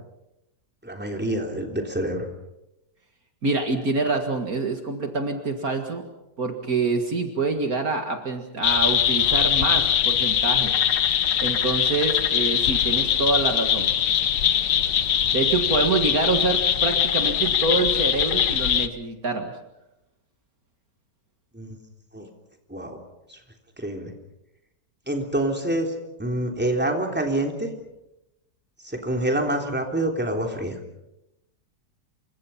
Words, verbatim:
la mayoría del, del cerebro. Mira, y tiene razón, es, es completamente falso porque sí, pueden llegar a, a, a utilizar más porcentaje. Entonces, eh, sí, tienes toda la razón. De hecho, podemos llegar a usar prácticamente todo el cerebro si lo necesitáramos. Wow, eso es increíble. Entonces, mm, el agua caliente se congela más rápido que el agua fría.